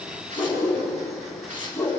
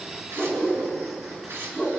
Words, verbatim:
(no speech)